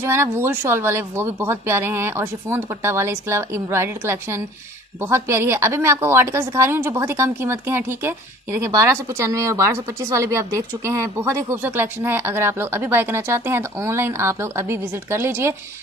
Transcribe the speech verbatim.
जो है ना वूल शॉल वाले वो भी बहुत प्यारे हैं, और शिफॉन दुपट्टा वाले, इसके अलावा एम्ब्रॉयडर्ड कलेक्शन बहुत प्यारी है। अभी मैं आपको वो आर्टिकल्स दिखा रही हूँ जो बहुत ही कम कीमत के हैं, ठीक है। ये देखिए बारह सौ पचानवे और बारह सौ पच्चीस वाले भी आप देख चुके हैं, बहुत ही खूबसूरत कलेक्शन है। अगर आप लोग अभी बाय करना चाहते हैं तो ऑनलाइन आप लोग अभी विजिट कर लीजिए।